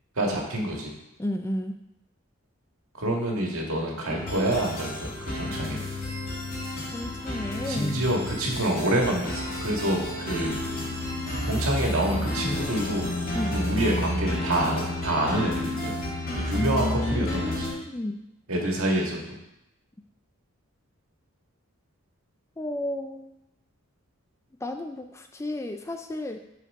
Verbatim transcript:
잡힌 거지. 응, 응. 그러면 이제 너는 갈 거야, 안 갈 거야? 그 동창회. 동창회? 심지어 그 친구랑 오래 만났어. 그래서 그 동창회에 나오는 그 친구들도 음. 우리의 관계를 다, 다 아는 애들이고요. 유명한 커플이었던 거지. 음. 애들 사이에서도. 어, 나는 뭐 굳이 사실